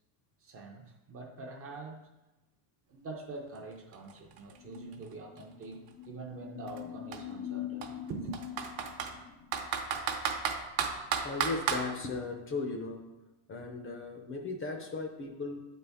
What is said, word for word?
Scent, but perhaps that's where courage comes in, you know, choosing to be authentic even when the outcome is uncertain. Uh, yes, that's uh, true, you know, and uh, maybe that's why people